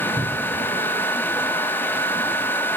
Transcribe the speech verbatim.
(no speech)